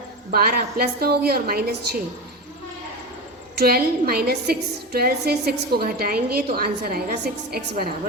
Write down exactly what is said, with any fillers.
बारह प्लस का हो गया और माइनस छः, ट्वेल्व माइनस सिक्स, ट्वेल्व से सिक्स को घटाएंगे तो आंसर आएगा सिक्स। एक्स बराबर